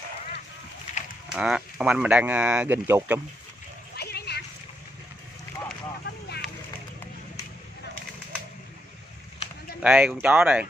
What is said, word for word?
À, ông anh mà đang uh, gình chuột trong. Đây con chó đây.